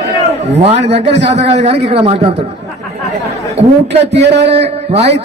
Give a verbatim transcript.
వాని దగ్గర శాత కాదు కానీ ఇక్కడ మాట్లాడతాడు. కూట్ల తీరాలే రాయి